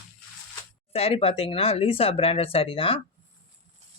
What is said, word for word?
சாரீ பார்த்தீங்கன்னா Lisa branded sari தான்.